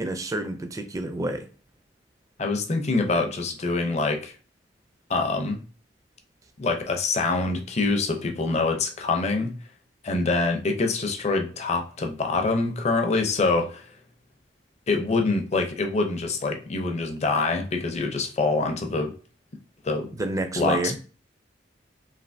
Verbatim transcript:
in a certain particular way. I was thinking about just doing like um like a sound cue so people know it's coming, and then it gets destroyed top to bottom currently, so it wouldn't like it wouldn't just like you wouldn't just die because you would just fall onto the the The next blocks. layer.